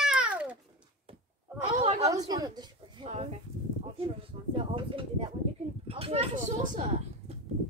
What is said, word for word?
Oh, I got this one. Oh, okay. I'll try this one. No, I was gonna do that one. You can. I'll try the salsa.